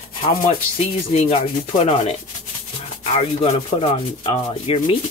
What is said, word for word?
how much seasoning are you put on it? Are you going to put on uh, your meat?